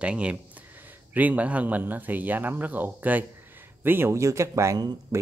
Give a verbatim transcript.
trải nghiệm. Riêng bản thân mình thì giá nấm rất là ok. Ví dụ như các bạn bị